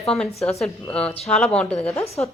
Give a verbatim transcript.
Performance అసలు చాలా బాగుంటుంది కదా. సో